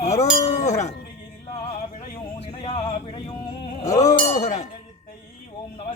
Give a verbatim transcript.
அரோஹரா விளையும் நினையா விளையும் அரோஹரா ஓம் நம